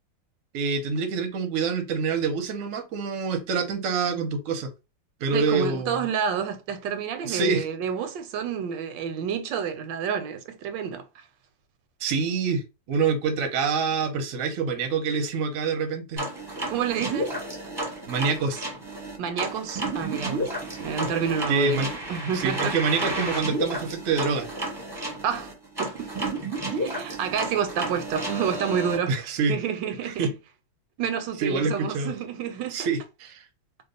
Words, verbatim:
Eh, tendrías que tener como cuidado en el terminal de buses nomás, como estar atenta con tus cosas. Pero Sí, como en todos eh, lados, las terminales de, sí, de buses son eh, el nicho de los ladrones, es tremendo. sí, uno encuentra cada personaje o maníaco que le decimos acá de repente. ¿Cómo le dicen? Maníacos. Maníacos. Ah, mira, era un término nuevo. Que man- sí, es que maníaco es como cuando estamos conscientes de droga. Ah, acá decimos está puesto, o está muy duro. Sí, Menos sí, igual sutiles lo he somos. escuchado. Sí.